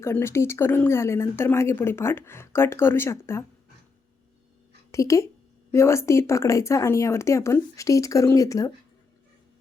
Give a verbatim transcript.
इकडनं स्टिच करून झाल्यानंतर मागे पुढे पार्ट कट करू शकता. ठीक आहे, व्यवस्थित पकडायचा आणि यावरती आपण स्टिच करून घेतलं.